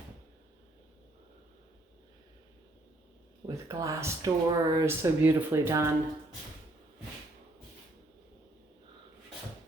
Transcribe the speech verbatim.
with glass doors, so beautifully done.